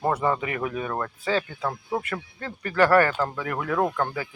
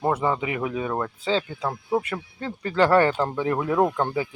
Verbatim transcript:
можна відрегулювати цепі. Там. В общем, він підлягає там регулюванням